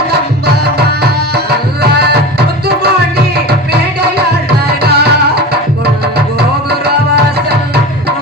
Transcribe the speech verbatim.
(no speech)